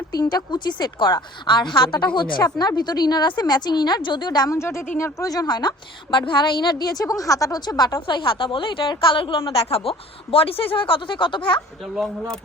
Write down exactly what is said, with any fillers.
তিনটা কুচি সেট করা, আর হাতাটা হচ্ছে আপনার ভিতরে ইনার আছে ম্যাচিং ইনার, যদিও ডায়মন্ড জর্জেট ইনার প্রয়োজন হয় না, বাট ভাড়া ইনার দিয়েছে এবং হাতাটা হচ্ছে বাটারফ্লাই হাতা বলে। এটার কালারগুলো আমরা দেখাবো। বডি সাইজ হবে কত থেকে কত ভাইয়া? এটা লং হলো